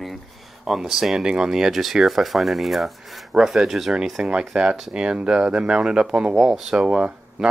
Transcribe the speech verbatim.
on the sanding on the edges here if I find any uh, rough edges or anything like that, and uh, then mount it up on the wall. So uh,